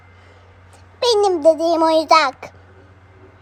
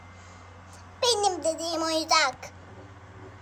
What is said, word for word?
Benim dediğim oyuncak.